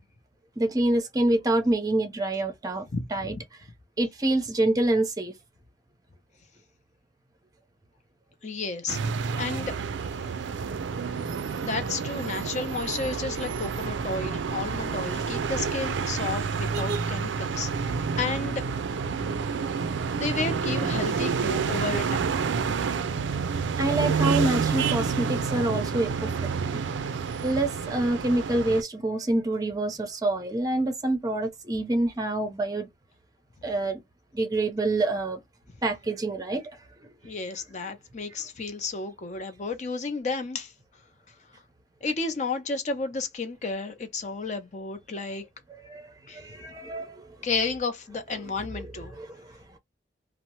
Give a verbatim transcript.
The clean skin without making it dry or tough, tight. It feels gentle and safe. Yes, and that's true. Natural moisturizers like coconut oil, almond oil keep the skin soft without chemicals, and they will give healthy glow over a time. I like how natural cosmetics are also eco-friendly. Less uh, chemical waste goes into rivers or soil, and some products even have biodegradable uh, packaging, right? Yes, that makes feel so good about using them. It is not just about the skincare; it's all about like caring of the environment too.